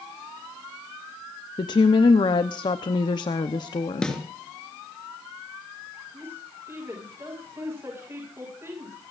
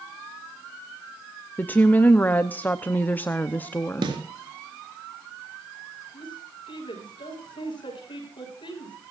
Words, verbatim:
The two men in red stopped on either side of this door. Steven, don't say such hateful things.